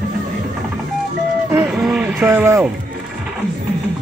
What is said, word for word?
Mm-mm, try loud.